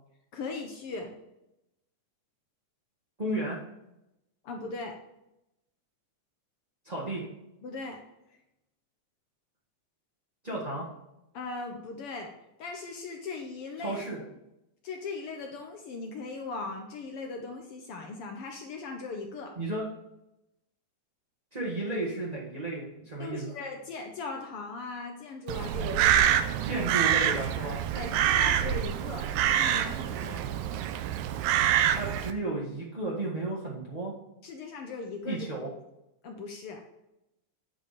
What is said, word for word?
可以去。公园。啊，不对。草地。不对。教堂。呃，不对，但是是这一类。超市。这这一类的东西，你可以往这一类的东西想一想，它世界上只有一个。你说。这一类是哪一类？什么意思？就是建教堂啊，建筑啊这类。建筑类的是吧？对，它只有一个。它只有一个，并没有很多。世界上只有一个。地球。呃，不是。